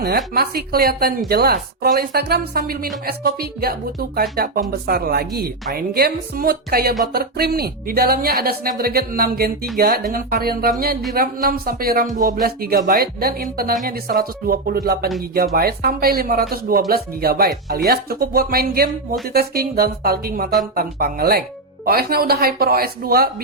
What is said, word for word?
banget, masih kelihatan jelas. Scroll Instagram sambil minum es kopi, gak butuh kaca pembesar lagi. Main game smooth kayak buttercream nih. Di dalamnya ada Snapdragon enam Gen tiga dengan varian RAM-nya di RAM enam sampai RAM dua belas giga byte dan internalnya di seratus dua puluh delapan giga byte sampai lima ratus dua belas giga byte. Alias cukup buat main game, multitasking dan stalking mata tanpa nge-lag. O S-nya udah HyperOS dua.